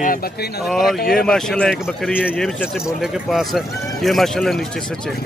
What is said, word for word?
और ये माशाल्लाह एक बकरी है, ये भी चाचे बोले के पास है, ये माशाल्लाह नीचे से चेक